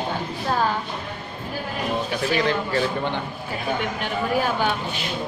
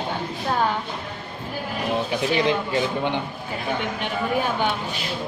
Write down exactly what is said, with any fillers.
Sa oh, K T P, K T P, K T P mana? K T P benar meriah bang.